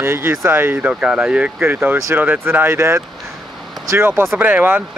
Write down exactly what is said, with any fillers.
右サイドからゆっくりと後ろでつないで中央ポストプレーワンタッチ。